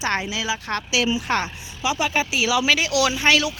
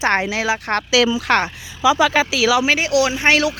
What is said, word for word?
จ่ายในราคาเต็มค่ะเพราะปกติเราไม่ได้โอนให้ลูก